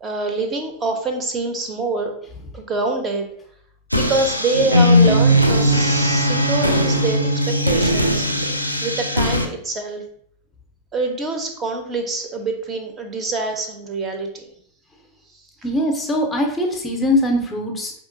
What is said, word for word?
Uh, living often seems more grounded because they have learned to synchronize their expectations with the time itself, reduce conflicts between desires and reality. Yes, so I feel seasons and fruits